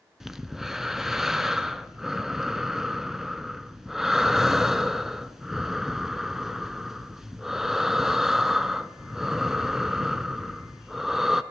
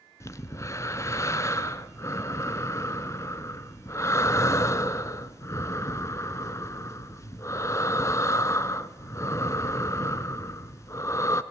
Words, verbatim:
(no speech)